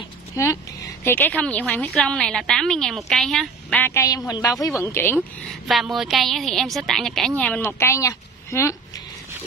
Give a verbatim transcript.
Thì cái không nhị hoàng huyết long này là tám mươi ngàn một cây ha. ba cây em Huỳnh bao phí vận chuyển. Và mười cây thì em sẽ tặng cho cả nhà mình một cây nha.